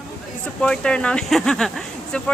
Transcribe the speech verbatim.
supporter namin. Support